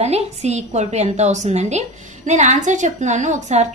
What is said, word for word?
అని C equal to ఎంత వస్తుందండి. నేను ఆన్సర్ చెప్తున్నాను ఒకసారి